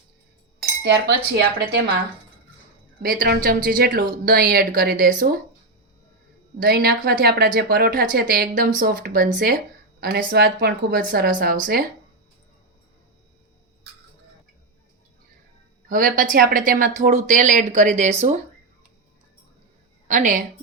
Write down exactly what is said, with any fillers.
ત્યાર પછી આપણે તેમાં બે ત્રણ ચમચી જેટલું દહીં એડ કરી દઈશું. દહીં નાખવાથી આપણા જે પરોઠા છે તે એકદમ સોફ્ટ બનશે અને સ્વાદ પણ ખૂબ જ સરસ આવશે. હવે પછી આપણે તેમાં થોડું તેલ એડ કરી દઈશું અને